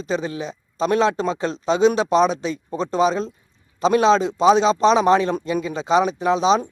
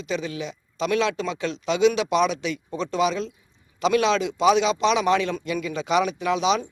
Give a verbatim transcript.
தேர்தலில் தமிழ்நாட்டு மக்கள் தகுந்த பாடத்தை புகட்டுவார்கள். தமிழ்நாடு பாதுகாப்பான மாநிலம் என்கின்ற காரணத்தினால்தான்